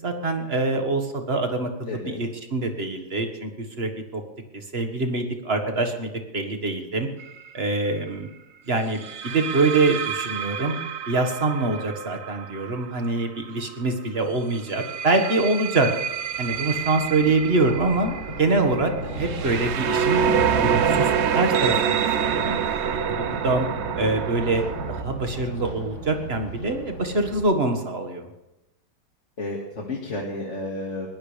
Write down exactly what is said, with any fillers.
Zaten, eee, olsa da adamakıllı bir Evet. iletişim de değildi. Çünkü sürekli toksikti. Sevgili miydik, arkadaş mıydık belli değildi. Emm, yani, bir de böyle düşünüyorum. Yazsam ne olacak zaten diyorum. Hani, bir ilişkimiz bile olmayacak. Belki olacak. Hani, bunu şu an söyleyebiliyorum ama genel olarak hep böyle bir işin olumsuz ters tarafını düşünüyorum. İşte, bu da, eee, böyle daha başarılı olacakken bile, e, başarısız olmamı sağlıyor. Eee, tabii ki, hani, eee